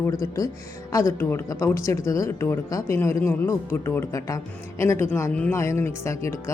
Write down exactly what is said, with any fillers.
കൊടുത്തിട്ട് അതിട്ട് കൊടുക്കുക. അപ്പോൾ ഒടിച്ചെടുത്തത് ഇട്ട് കൊടുക്കുക. പിന്നെ ഒരു നുള്ളു ഉപ്പ് ഇട്ട് കൊടുക്കുക കേട്ടോ. എന്നിട്ട് ഇത് നന്നായി ഒന്ന് മിക്സാക്കി എടുക്കുക.